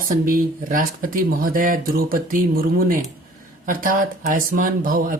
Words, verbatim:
भी राष्ट्रपति महोदय द्रौपदी मुर्मू ने अर्थात आयुष्मान भव